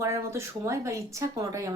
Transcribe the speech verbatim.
করার মতো সময় বা ইচ্ছা কোনোটাই